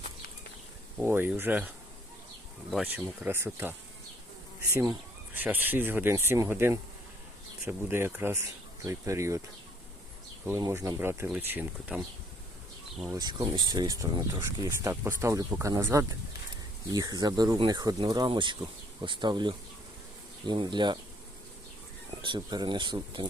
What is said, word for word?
Ой, вже бачимо красота. сім, зараз шість годин, сім годин. Це буде якраз той період, коли можна брати личинку. Там молочком і з цієї сторони трошки є. Так, поставлю поки назад. Їх заберу в них одну рамочку. Поставлю їм для... Цю перенесу